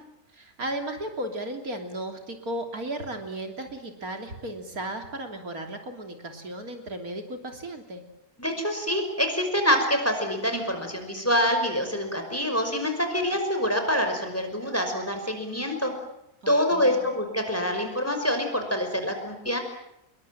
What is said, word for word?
Además de apoyar el diagnóstico, hay herramientas digitales pensadas para mejorar la comunicación entre médico y paciente. De hecho, sí, existen apps que facilitan información visual, videos educativos y mensajería segura para resolver dudas o dar seguimiento. Ok. Todo esto busca aclarar la información y fortalecer la confianza.